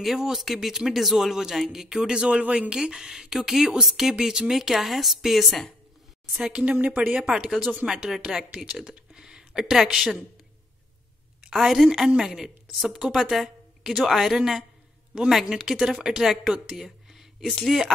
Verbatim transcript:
वो उसके बीच में डिसोल्व हो जाएंगे। क्यों डिसोल्व होंगे? क्योंकि उसके बीच में क्या है, स्पेस है। सेकंड हमने पढ़ी है particles of matter attract each other. Attraction, iron and magnet, सबको पता है कि जो आयरन है वो मैग्नेट की तरफ अट्रैक्ट होती है, इसलिए